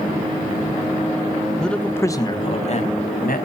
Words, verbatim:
Political prisoner, hold on.